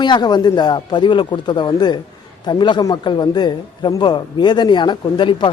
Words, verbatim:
உண்மையாக வந்து இந்த பதிவில் கொடுத்ததை வந்து தமிழக மக்கள் வந்து ரொம்ப வேதனையான கொந்தளிப்பாக